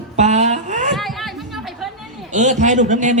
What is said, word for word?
ป้าเออถ่ายรูปน้ำแน่